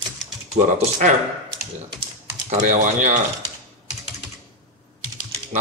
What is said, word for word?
dua ratus M, ya. Karyawannya